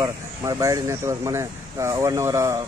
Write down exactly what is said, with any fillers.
મારા બાયડીને તો મને અવારનવાર